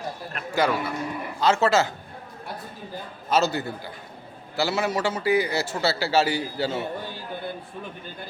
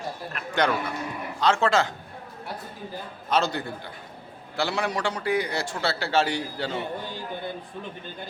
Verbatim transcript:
তেরোটা। আর কটা? আরও দুই তিনটা। তাহলে মানে মোটামুটি ছোট একটা গাড়ি যেন